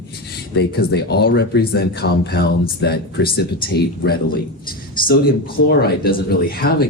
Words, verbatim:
They, because they all represent compounds that precipitate readily. Sodium chloride doesn't really have a